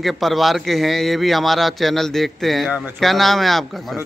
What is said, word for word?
के परिवार के हैं, ये भी हमारा चैनल देखते हैं। क्या नाम है आपका?